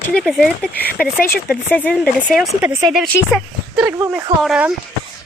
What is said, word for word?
пятьдесят пять, пятьдесят шесть, пятьдесят семь, пятьдесят восемь, пятьдесят девять, шестьдесят. Тръгваме, хора.